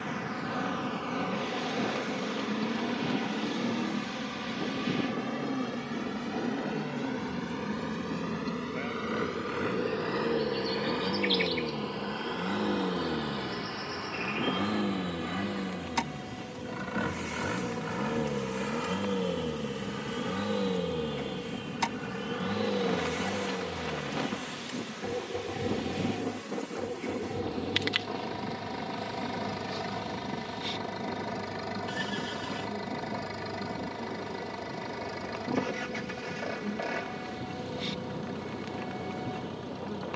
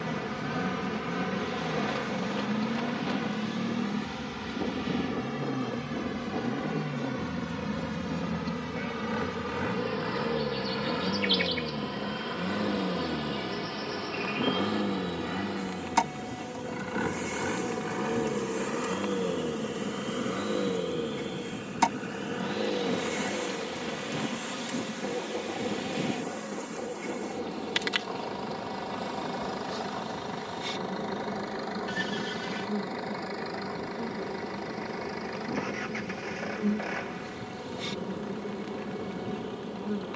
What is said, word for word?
(no speech)